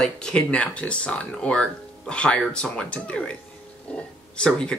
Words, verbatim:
like kidnapped his son or hired someone to do it so he could